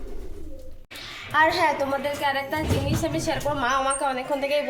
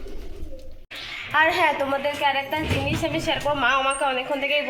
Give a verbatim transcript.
আর হ্যাঁ, তোমাদেরকে আরেকটা জিনিস আমি শেয়ার করবো। মা আমাকে অনেকক্ষণ থেকেই